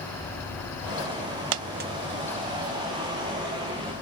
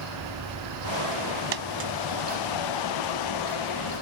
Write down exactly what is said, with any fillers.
(no speech)